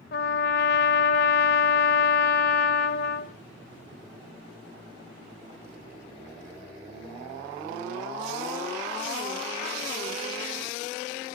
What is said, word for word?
(no speech)